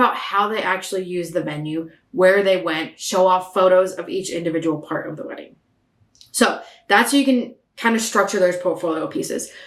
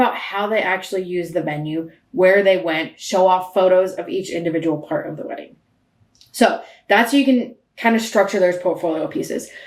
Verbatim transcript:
about how they actually used the venue, where they went, show off photos of each individual part of the wedding. So that's how you can kind of structure those portfolio pieces.